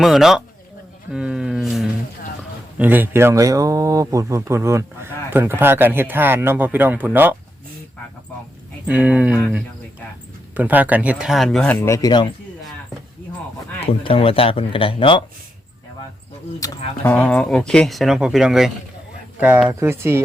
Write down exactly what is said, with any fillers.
มือเนาะอืมนี่ดิพี่น้องเอ้ยโอ้พูนพูนพูนพูนเพิ่นก็พากันเฮ็ดทานเนาะพ่อพี่น้องพุ่นเนาะอืมเพิ่นพากันเฮ็ดทานอยู่หั่นได้พี่น้องพุ่นจังหวัดตาเพิ่นก็ได้เนาะอ๋อโอเคสนองพ่อพี่น้องเอ้ยก็คือสิ